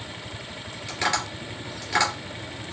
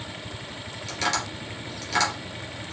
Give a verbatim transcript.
(no speech)